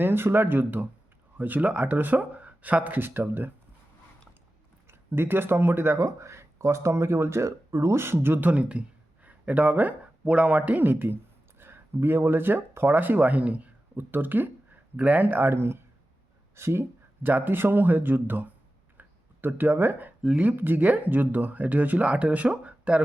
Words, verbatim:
Peninsular যুদ্ধ হয়েছিল আঠেরোশো সাত খ্রিস্টাব্দে। দ্বিতীয় স্তম্ভটি দেখো, ক স্তম্ভে কী বলছে, রুশ যুদ্ধনীতি, এটা হবে পোড়ামাটি নীতি। বিয়ে বলেছে ফরাসি বাহিনী, উত্তর কি গ্র্যান্ড আর্মি। সি জাতিসমূহের যুদ্ধ, উত্তরটি হবে লিপজিগের যুদ্ধ, এটি হয়েছিল আঠেরোশো তেরো